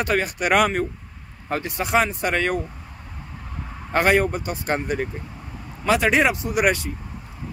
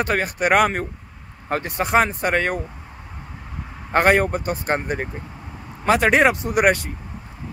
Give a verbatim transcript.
ته احترام یو او د سخان سره یو هغه یو بل ته ښکنځلې کوي. ما ته ډېر افسوس راشي